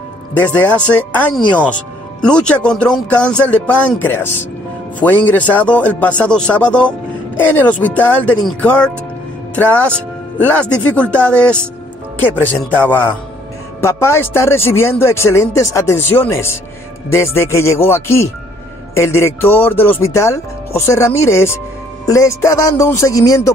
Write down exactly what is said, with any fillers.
desde hace años lucha contra un cáncer de páncreas. Fue ingresado el pasado sábado en el hospital de Lincourt tras las dificultades que presentaba. Papá está recibiendo excelentes atenciones desde que llegó aquí. El director del hospital, José Ramírez, le está dando un seguimiento